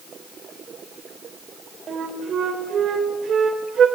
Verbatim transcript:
(no speech)